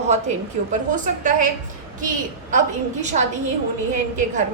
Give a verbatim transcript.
बहुत है इनके ऊपर। हो सकता है कि अब इनकी शादी ही होनी है, इनके घर